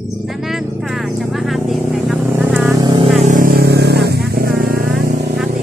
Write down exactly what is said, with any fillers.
นั่นๆค่ะจะมาอัปเดตใครครับนะคะ